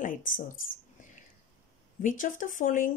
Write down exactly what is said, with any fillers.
light source. Which of the following